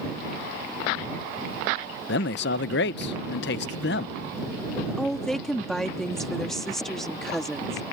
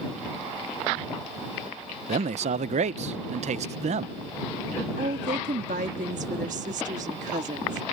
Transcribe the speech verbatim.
Then they saw the grapes and tasted them. Oh, they can buy things for their sisters and cousins.